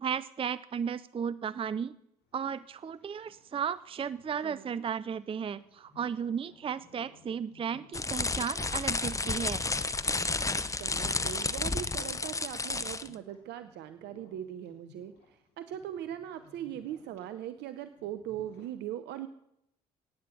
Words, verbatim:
Hashtag underscore कहानी और छोटे और साफ शब्द ज्यादा असरदार रहते हैं और यूनिक हैशटैग से ब्रांड की पहचान अलग दिखती है। समझ गई। बहुत ही सरलता से आपने बहुत ही मददगार जानकारी दे दी है मुझे। अच्छा, तो मेरा ना आपसे ये भी सवाल है कि अगर फ़ोटो, वीडियो और